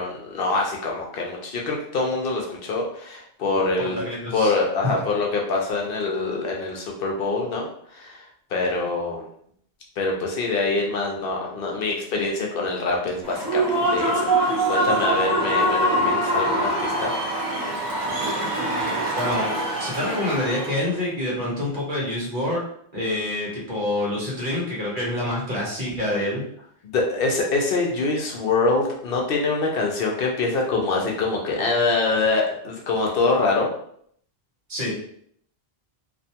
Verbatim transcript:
no así como que mucho. Yo creo que todo el mundo lo escuchó por el por, ajá, por lo que pasó en el, en el Super Bowl, ¿no? Pero, pero pues sí, de ahí en más, no, no, mi experiencia con el rap es básicamente eso. Cuéntame, a ver, ¿me, me recomiendas algún artista? Bueno, si te recomendaría Kendrick y de pronto un poco de Juice world, eh, tipo Lucid Dream, que creo que es la más clásica de él. De- ese, ese Juice world no tiene una canción que empieza como así como que... ah, es como todo raro. Sí,